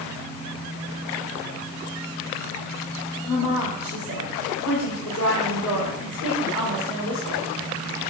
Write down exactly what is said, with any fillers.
"Mamma," she said, pointing to the drawing room door, and speaking almost in a whisper.